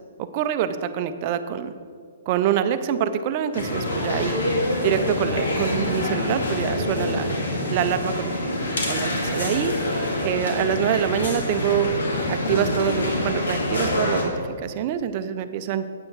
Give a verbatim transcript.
ocurre y bueno, está conectada con con una Alexa en particular, entonces, pues, ya ahí directo con la con mi celular, pues, ya suena la la alarma con con la Alexa. De ahí, eh, a las nueve de la mañana tengo activas todos los bueno, reactivas todas las notificaciones, entonces me empiezan